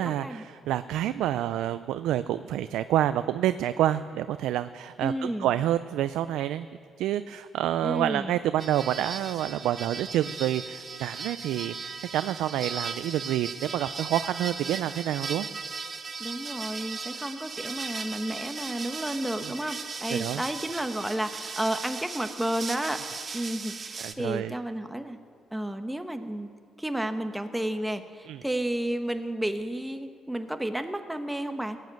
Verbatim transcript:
là là cái mà mỗi người cũng phải trải qua và cũng nên trải qua để có thể là, ờ, cứng Ừm. cỏi hơn về sau này đấy. Chứ, ờ, gọi là, Ừm. ngay từ ban đầu mà đã, gọi là, bỏ dở giữa chừng rồi nản ấy thì chắc chắn là sau này làm những cái việc gì nếu mà gặp cái khó khăn hơn thì biết làm thế nào, đúng không? Đúng rồi, sẽ không có, kiểu mà, mạnh mẽ mà đứng lên được, đúng hông? Thì Đây, đó. đấy chính là, gọi là, ờ, ăn chắc mặc bền đó. Ừm, À, thì rồi. cho mình hỏi là, ờ, nếu mà, ừm, khi mà mình chọn tiền nè, Ừm. thì mình bị mình có bị đánh mất đam mê hông bạn?